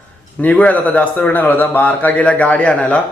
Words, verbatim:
निघूयात आता, जास्त वेळ नाही घालवता. बारका गेला गाडी आणायला.